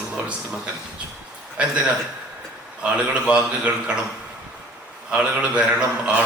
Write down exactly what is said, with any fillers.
വിശദമാക്കാൻ എന്തിനാ ആളുകൾ ബാങ്ക് കേൾക്കണം, ആളുകൾ വരണം,